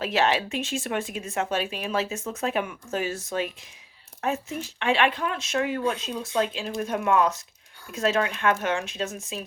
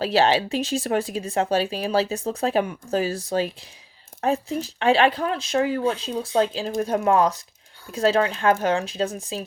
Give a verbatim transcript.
Like, yeah, I think she's supposed to get this athletic thing, and, like, this looks like, um, those, like, I think, I, I can't show you what she looks like in with her mask, because I don't have her, and she doesn't seem